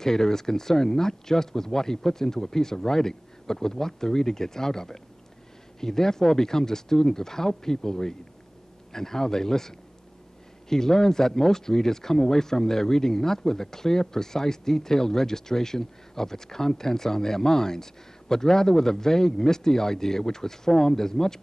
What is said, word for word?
educator is concerned not just with what he puts into a piece of writing, but with what the reader gets out of it. He therefore becomes a student of how people read and how they listen. He learns that most readers come away from their reading not with a clear, precise, detailed registration of its contents on their minds, but rather with a vague, misty idea which was formed as much